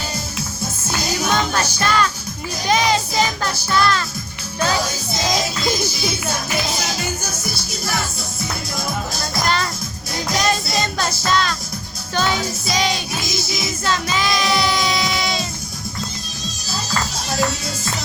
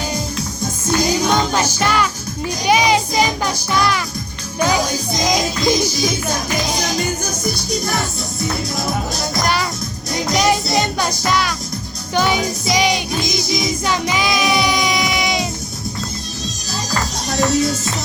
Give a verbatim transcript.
Acima embaixar, nibes embaixar. Dois, seis, pensamento assim que nossa acima nibes embaixar. Dois, seis, amém.